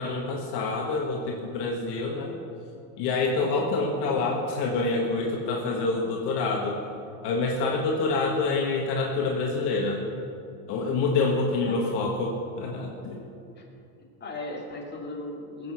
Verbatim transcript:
Ano passado eu voltei para o Brasil, né? E aí tô voltando para lá, agora em agosto, para fazer o doutorado. Aí o mestrado e doutorado é em literatura brasileira. Então eu mudei um pouquinho meu foco. Ah, é, você tá estudando